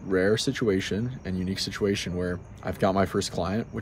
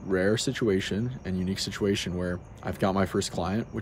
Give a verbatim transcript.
rare situation and unique situation where I've got my first client, which